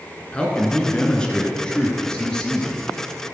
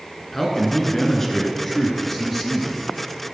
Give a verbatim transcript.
How can he demonstrate the truth as he sees it?